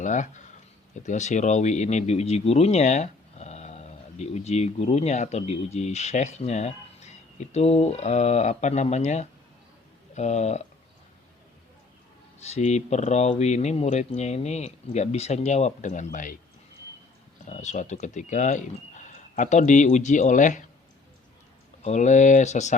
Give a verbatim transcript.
itu ya, si rawi ini diuji gurunya, uh, diuji gurunya atau diuji syekhnya itu uh, apa namanya uh, si perawi ini, muridnya ini nggak bisa jawab dengan baik uh, suatu ketika, atau diuji oleh oleh sesama